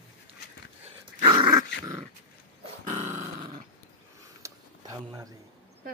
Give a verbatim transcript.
थांबणार आहे.